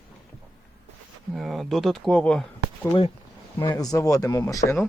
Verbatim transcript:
Додатково, коли ми заводимо машину,